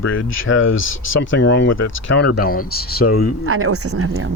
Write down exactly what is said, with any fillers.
bridge has something wrong with its counterbalance. So and it also doesn't have the